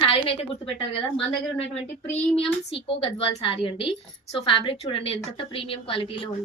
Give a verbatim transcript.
శారీని అయితే గుర్తుపెట్టారు కదా, మన దగ్గర ఉన్నటువంటి ప్రీమియం సీకో గద్వాల్ శారీ అండి. సో ఫ్యాబ్రిక్ చూడండి ఎంత ప్రీమియం క్వాలిటీలో ఉంది.